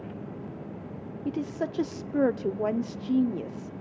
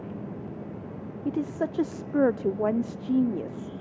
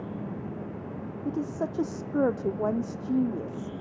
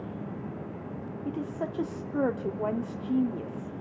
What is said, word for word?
It is such a spur to one's genius.